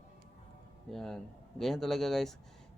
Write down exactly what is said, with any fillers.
Yan. Ganyan talaga guys.